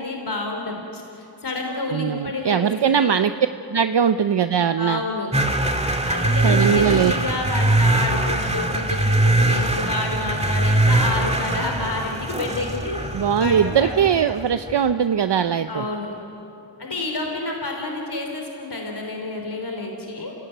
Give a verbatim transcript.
ఇది బావుండదు. సడెన్‌గా హ్మ్. ఉలిక్కిపడి ఎవరికైనా నడుస్తుంటే మనకే చిరాగ్గా ఉంటుంది గదా! ఎవరన్నా అవును. అందుకే సడెన్‌గా లే చిలిపిగా వాళ్ళ ఆడుకుంటూ పిచ్చి పిచ్చిగా చేసి వాడు మాట్లాడాక ఆరున్నర ఆరింటికి పెట్టేసి బావుంది. వాడిక ఇద్దరికీ ఫ్రెష్‌గా ఉంటుంది గదా! అలా అయితే. అవును. అంటే ఈలోగా నా పనులన్నీ చేసేసుకుంటా గదా! నేను ఎర్లీగా లేచి.